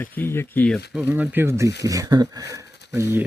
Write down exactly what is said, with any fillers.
Такі, які є, напівдикі є.